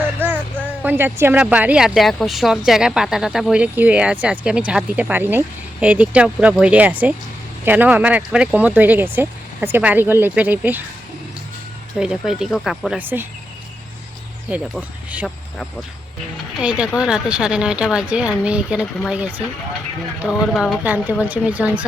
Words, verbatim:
এখন যাচ্ছি আমরা বাড়ি। আর দেখো সব জায়গায় পাতা টাতা ভরে কি হয়ে আছে। আজকে আমি ঝাড় দিতে পারি নাই, এই দিকটাও পুরো ভরে আছে, কেন আমার একেবারে কোমর ধরে গেছে আজকে বাড়িঘর লেপে লেপে। তো এই দেখো এদিকেও কাপড় আছে, এই দেখো সব কাপড়। এই দেখো রাতে সাড়ে নয়টা বাজে, আমি এখানে ঘুমাই গেছি। তো ওর বাবুকে আনতে বলছে আমি জনসন